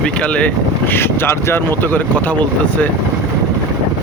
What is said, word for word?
বিকালে যার যার মতো করে কথা বলতেছে।